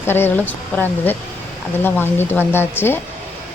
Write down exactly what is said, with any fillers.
கரையறளவுக்கு சூப்பராக இருந்தது. அதெல்லாம் வாங்கிட்டு வந்தாச்சு.